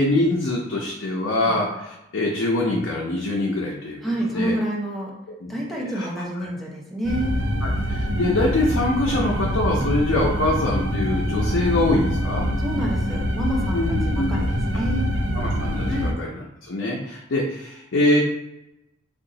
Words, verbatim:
人数としては、ええ、じゅうごにんからにじゅうにんぐらいというこはい、そのぐとでらいの、だいたいいつも同じ人数ですね。はい。で、大体参加者の方はそれじゃあ、お母さんっていう女性が多いんですか？そうなんです。ママさんたちばかりですね。ママさんたちはい。ばかりなんですね。で、ええ